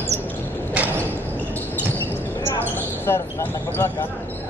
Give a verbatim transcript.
Sir, nag-vlog ka?